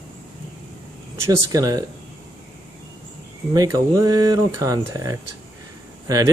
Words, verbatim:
Just gonna make a little contact, and I did